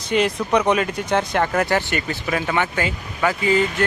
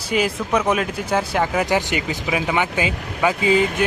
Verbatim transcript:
Super क्वालिटीचे चारशे अकरा चारशे एकवीस पर्यंत मागताय. बाकी जे